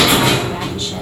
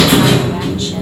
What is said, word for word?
my direction.